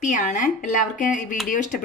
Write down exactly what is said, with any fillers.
ഹാപ്പിയാണ്. എല്ലാവർക്കും ഈ വീഡിയോ ഇഷ്ടപ്പെട്ടു